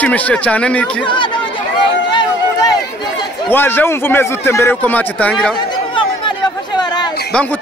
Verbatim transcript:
Bishimishije cyane niki waje wumva umeze ute mbere yuko match itangira bangu